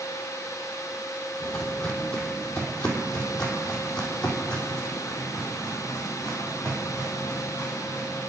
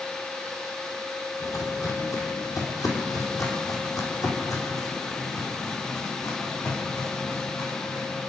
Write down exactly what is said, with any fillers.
(no speech)